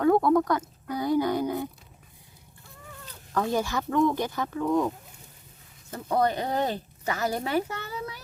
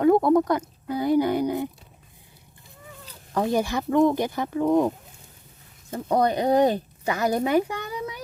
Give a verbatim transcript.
เอาลูกออกมาก่อนไหนไหนไหนเอาอย่าทับลูกอย่าทับลูกน้ำอ้อยเอ้ยจ่ายเลยไหมจ่ายเลยไหม